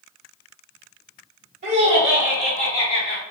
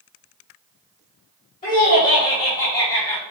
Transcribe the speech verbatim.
(no speech)